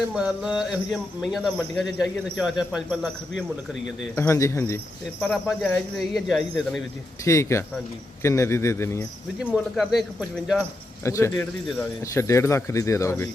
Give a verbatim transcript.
ਮਤਲਬ ਇਹੋ ਜਿਹੀਆਂ ਮਈਆਂ ਦਾ ਮੰਡੀਆਂ 'ਚ ਜਾਈਏ ਤੇ ਚਾਰ ਚਾਰ ਪੰਜ ਪੰਜ ਲੱਖ ਰੁਪਏ ਮੁੱਲ ਕਰੀ ਜਾਂਦੇ ਆ। ਹਾਂਜੀ ਹਾਂਜੀ ਤੇ ਪਰ ਆਪਾਂ ਜਾਇਜ਼ ਲਈ ਹੈ, ਜਾਇਜ਼ ਦੇ ਦੇਣੀ ਵੀਰ ਜੀ। ਠੀਕ ਆ। ਹਾਂਜੀ ਕਿੰਨੇ ਦੀ ਦੇ ਦੇਣੀ ਹੈ ਵੀਰ ਜੀ? ਮੁੱਲ ਕਰਦੇ ਇੱਕ ਪਚਵੰਜਾ, ਪੂਰੇ ਡੇਢ ਦੀ ਦੇ ਦਾਂਗੇ। ਅੱਛਾ ਡੇਢ ਲੱਖ ਦੀ ਦੇ ਦੋਗੇ।